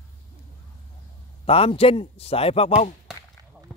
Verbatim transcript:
Tam Chinh sợi phát bóng.